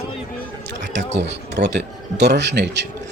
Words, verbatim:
а також проти дорожнечі